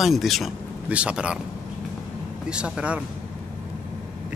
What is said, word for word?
Find this one, this upper arm. This upper arm